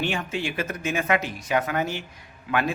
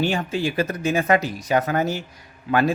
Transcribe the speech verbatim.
दोन्ही हप्ते एकत्रित देण्यासाठी शासनाने मान्यता